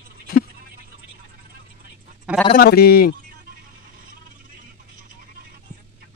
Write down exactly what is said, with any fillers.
Ada teman feeding.